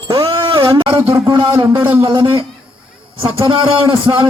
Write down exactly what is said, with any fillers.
ఓ అందరూ దుర్గుణాలు ఉండడం వల్లనే సత్యనారాయణ స్వామి